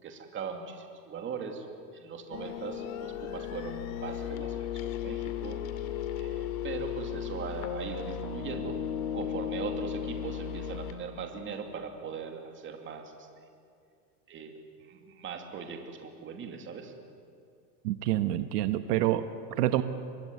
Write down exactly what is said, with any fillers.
que sacaba muchísimos jugadores. En los noventas los Pumas fueron base de la selección de México, pero pues eso ha, ha ido disminuyendo conforme otros equipos empiezan a tener más dinero para poder hacer más, este, eh, más proyectos con juveniles, ¿sabes? Entiendo, entiendo, pero retomando